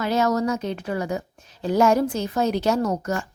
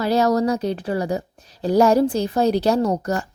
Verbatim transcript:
മഴയാവുമെന്നാണ് കേട്ടിട്ടുള്ളത്. എല്ലാവരും സേഫായിരിക്കാൻ നോക്കുക.